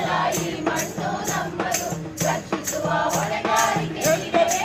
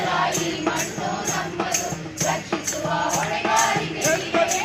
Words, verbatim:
ತಾಯಿ ಮಣ್ಣು ನಮ್ಮದು ರಕ್ಷಿಸುವ ಹೊಣೆಗಾರಿಕೆ